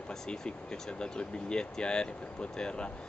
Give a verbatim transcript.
Pacific che ci ha dato i biglietti aerei per poter